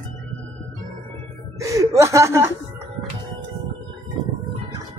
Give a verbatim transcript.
Wah.